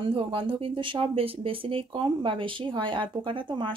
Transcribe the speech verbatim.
গন্ধ গন্ধ কিন্তু সব বেশি নেই কম বা বেশি হয়। আর পোকাটা তো মার